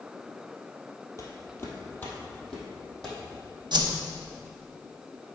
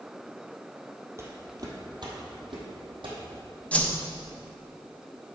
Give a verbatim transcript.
(no speech)